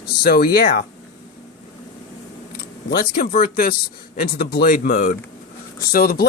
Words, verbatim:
So yeah, let's convert this into the blade mode. So the blade